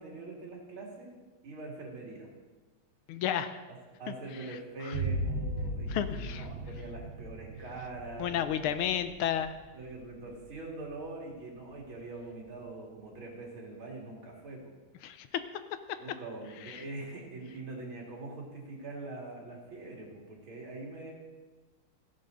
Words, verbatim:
anteriores de las clases iba a enfermería. Ya. A hacerme el enfermo, no, tenía las peores caras. Una agüita de menta. Retorció el dolor y que no, y que había vomitado como tres veces en el baño, nunca fue. Nunca vomité, y no tenía cómo justificar la, la fiebre, porque ahí me,